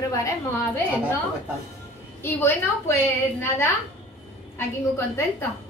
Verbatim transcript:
Probaremos, a ver, ¿no? Y bueno, pues nada, aquí muy contento.